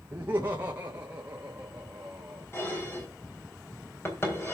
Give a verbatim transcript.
(no speech)